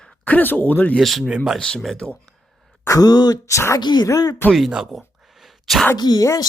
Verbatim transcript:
그래서 오늘 예수님의 말씀에도 그 자기를 부인하고 자기의